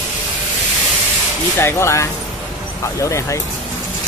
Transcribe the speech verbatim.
ดีใจก็ล่ะเขาyếu này thấy